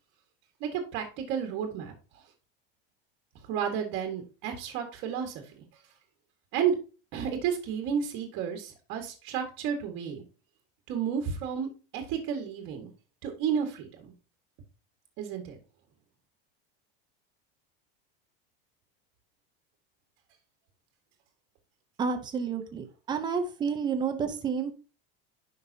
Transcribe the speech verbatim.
like a practical roadmap rather than abstract philosophy. And it is giving seekers a structured way to move from ethical living to inner freedom, isn't it? Absolutely. And I feel, you know, the same